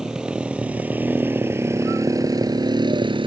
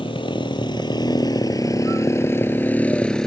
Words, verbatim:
(no speech)